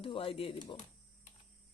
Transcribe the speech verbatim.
ধোয়াই দিয়ে দিব।